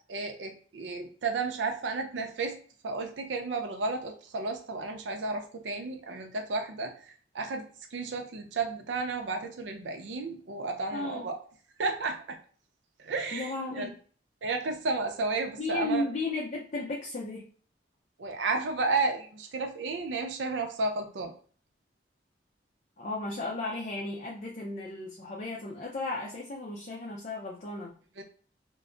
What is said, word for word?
إيه إيه ابتدى مش عارفة أنا اتنرفزت فقلت كلمة بالغلط، قلت خلاص طب أنا مش عايزة أعرفكم تاني. قامت جت واحدة أخدت سكرين شوت للشات بتاعنا وبعتته للباقيين وقطعنا مع اه بعض. يا لهوي. يعني هي قصة مأساوية بس أنا مين مين البت البكسة دي؟ عارفة بقى المشكلة في إيه؟ إن هي مش شايفة نفسها غلطانة. اه ما شاء الله عليها، يعني أدت إن الصحوبية تنقطع أساسا ومش شايفة نفسها غلطانة.